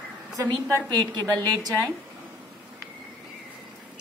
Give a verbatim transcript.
जमीन पर पेट के बल लेट जाएं।